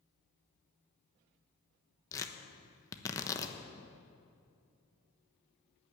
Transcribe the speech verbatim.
(no speech)